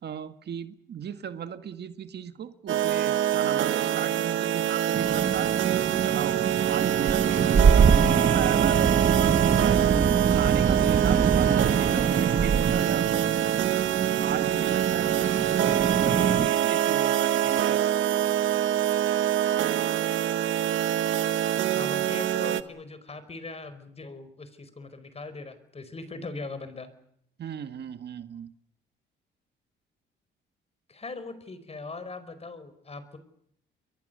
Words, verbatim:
अ, कि जिस मतलब कि जिस भी चीज़ को उसमें चलाना हो स्टार्टिंग में जिस हिसाब से जिस रफ़्तार से चीज़ को चलाओ, मान लीजिए कि अ, ऐसा है कि गाने का जो हिसाब से बात करें एकदम स्पीड में चल रहा हो, आज मुझे लगता है कि कभी भी ये चीज़ हो सकती है। हाँ, मतलब ये तो कि वो जो खा पी रहा है अब जो उस चीज़ को मतलब निकाल दे रहा है, तो इसलिए फिट हो गया होगा बंदा। हुँ, हुँ, हुँ, हुँ। खैर वो ठीक है। और आप बताओ, आप